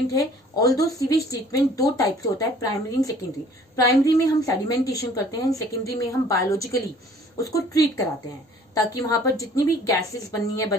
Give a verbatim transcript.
है। Although sewage treatment दो type से होता है, प्राइमरी एंड सेकेंडरी। प्राइमरी में हम सेडिमेंटेशन करते हैं, सेकेंडरी में हम बायोलॉजिकली उसको ट्रीट कराते हैं ताकि वहां पर जितनी भी गैसेस बननी है